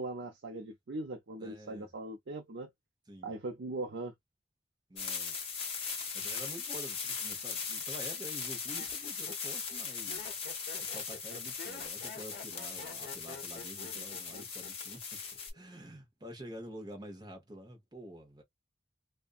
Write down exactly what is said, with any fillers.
lá na saga de Freeza, quando é. ele sai da sala do tempo, né? Sim. Aí foi com o Gohan. Não. Mas era muito foda. Naquela época, o Goku não foi muito forte, mas o Papai era muito foda. Aquela pilar, pilar pela vida, uma história assim. Pra chegar no lugar mais rápido lá, porra, velho.